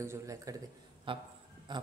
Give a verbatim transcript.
जो लाइक कर दे। आप